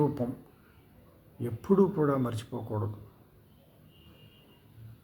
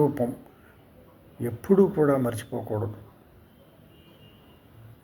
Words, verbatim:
రూపం ఎప్పుడూ కూడా మర్చిపోకూడదు.